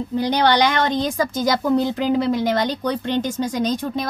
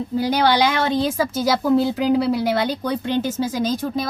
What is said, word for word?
मिलने वाला है और ये सब चीज आपको मिल प्रिंट में मिलने वाली, कोई प्रिंट इसमें से नहीं छूटने वाला।